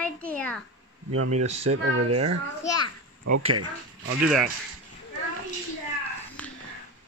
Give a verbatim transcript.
Idea. You want me to sit over there? Yeah. Okay, I'll do that.